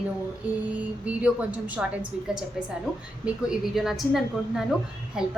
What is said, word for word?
నేను ఈ వీడియో కొంచెం షార్ట్ అండ్ స్వీట్గా చెప్పేశాను. మీకు ఈ వీడియో నచ్చింది అనుకుంటున్నాను. హెల్ప్